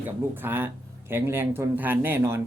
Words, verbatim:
กับลูกค้าแข็งแรงทนทานแน่นอน